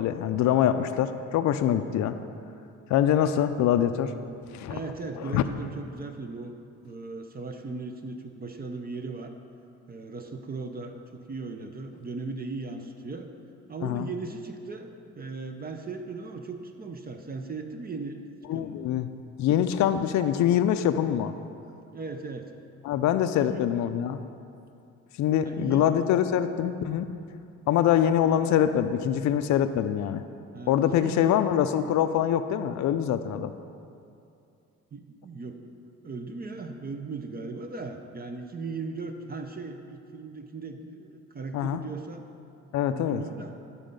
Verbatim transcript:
Yani drama yapmışlar. Çok hoşuma gitti ya. Sence nasıl Gladiator? Evet evet. Gladiator çok güzel film. O e, savaş filmleri içinde çok başarılı bir yeri var. E, Russell Crowe da çok iyi oynadı. Dönemi de iyi yansıtıyor. Ama Aha. bir yenisi çıktı. E, ben seyretmedim ama çok tutmamışlar. Sen seyrettin mi yeni çıkan? Yeni çıkan bir şey iki bin yirmi beş yapımı mı? Evet evet. Ha, ben de seyretmedim onu ya. Şimdi Gladiator'u seyrettim. Hı hı. Ama daha yeni olanı seyretmedim. İkinci filmi seyretmedim yani. Evet. Orada peki şey var mı? Russell Crowe falan yok değil mi? Öldü zaten adam. Yok. Öldü mü ya? Öldürmedi galiba da. Yani iki bin yirmi dört hani şey filmdekinde karakter diyorsa. Evet evet.